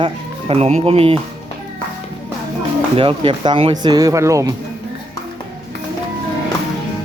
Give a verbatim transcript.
ขนมก็มีเดี๋ยวเก็บตังค์ไว้ซื้อพัดลม